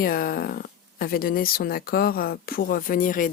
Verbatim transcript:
euh, avait donné son accord pour venir aider